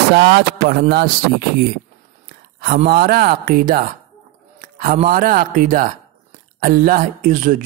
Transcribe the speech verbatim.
साथ पढ़ना सीखिए। हमारा अकीदा हमारा अकीदा अल्लाह इज़्ज़त